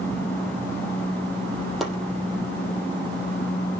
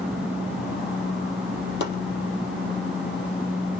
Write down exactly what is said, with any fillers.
(no speech)